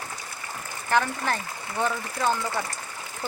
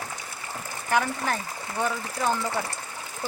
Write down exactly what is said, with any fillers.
Current নাই, ঘরের ভিতরে অন্ধকার।